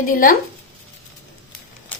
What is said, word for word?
দিলাম